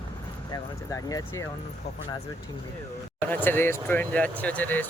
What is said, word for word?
এখন হচ্ছে দাঁড়িয়ে আছি, এখন কখন আসবে ঠিক নেই। এখন হচ্ছে রেস্টুরেন্ট যাচ্ছি, হচ্ছে রেস্টুরেন্ট